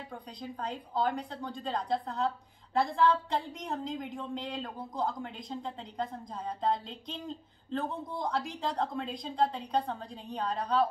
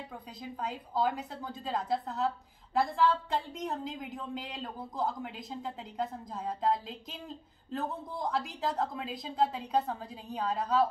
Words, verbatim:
Profession five और मेरे साथ मौजूद है राजा साहब। राजा साहब, कल भी हमने वीडियो में लोगों को अकोमोडेशन का तरीका समझाया था, लेकिन लोगों को अभी तक अकोमोडेशन का तरीका समझ नहीं आ रहा